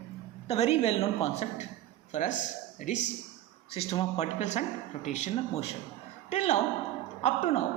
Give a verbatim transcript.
the very well known concept for us, that is system of particles and rotational motion. Till now, up to now,